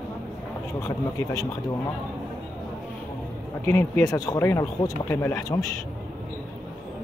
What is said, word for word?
شوفوا الخدمه كيفاش مخدومه. كاينين بياسات اخرين الخوت باقي ما لاحتهمش.